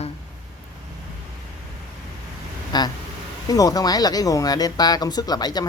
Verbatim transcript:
à, cái nguồn thang máy là cái nguồn delta công suất là bảy trăm